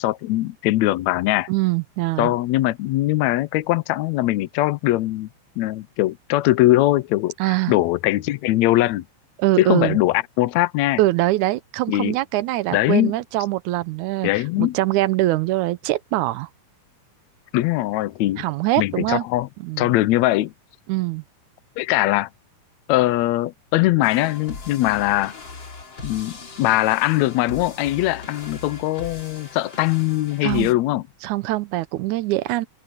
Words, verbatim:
cho thêm, thêm đường vào nha. Ừ, rồi. Cho nhưng mà nhưng mà cái quan trọng ấy là mình phải cho đường, ờ, kiểu cho từ từ thôi, kiểu À, đổ thành chia thành nhiều lần, ừ, chứ không phải là ừ, đổ ạt một phát nha. ừ, đấy đấy, không không Thì nhắc cái này là quên đấy, mất, cho một lần ờ, đấy một trăm gram đường cho đấy chết bỏ, đúng rồi, thì hỏng hết mình đúng phải cho không? Ừ. cho đường như vậy. Ừ. Với cả là ờ ơ, nhưng mà nhá, nhưng, nhưng mà là, ừm, bà là ăn được mà đúng không, anh ý là ăn không có sợ tanh hay gì Không, đâu đúng không? không, không, bà cũng nghe dễ ăn.